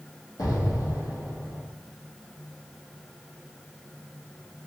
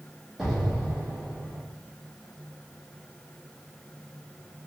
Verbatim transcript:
(no speech)